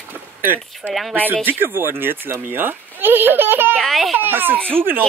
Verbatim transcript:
Äh, voll langweilig. Bist du dick geworden jetzt, Lamia? Geil. Hast du zugenommen?